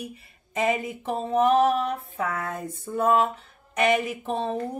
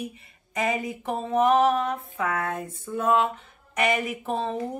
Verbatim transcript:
L com O faz Ló, L com U